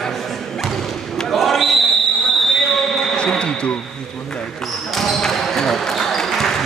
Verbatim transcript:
Sentito, mi tu mandato. No.